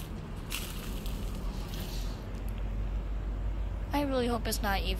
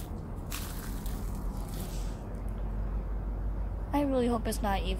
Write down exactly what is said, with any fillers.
I really hope it's not even